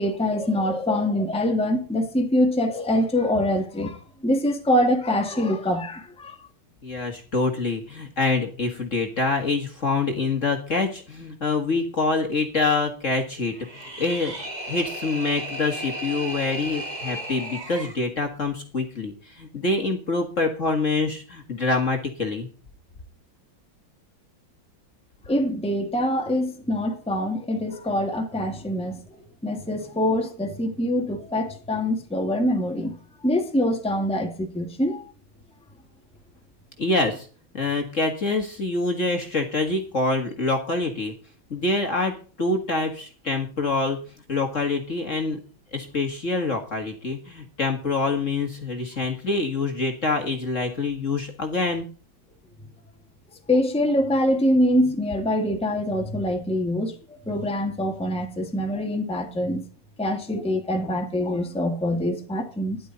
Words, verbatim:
data is not found in L one, the C P U checks L two or L three. This is called a cache lookup. Yes, totally. And if data is found in the cache, uh, we call it a cache hit. A hits make the C P U very happy because data comes quickly. They improve performance dramatically. If data is not found, it is called a cache miss. Misses force the C P U to fetch from slower memory. This slows down the execution. Yes, uh, caches use a strategy called locality. There are two types: temporal locality and spatial locality. Temporal means recently used data is likely used again. Spatial locality means nearby data is also likely used. Programs often access memory in patterns. Cache take advantages of uh, these patterns.